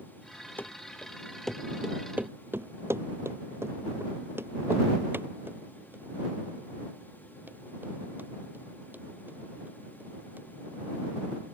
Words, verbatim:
(no speech)